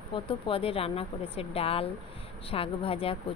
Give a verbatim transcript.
কত পদে রান্না করেছে, ডাল, শাক ভাজা,